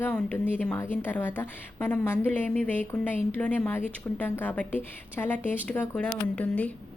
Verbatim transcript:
ఉంటుంది. ఇది మాగిన తర్వాత మనం మందులు ఏమీ వేయకుండా ఇంట్లోనే మాగించుకుంటాం కాబట్టి చాలా టేస్ట్గా కూడా ఉంటుంది.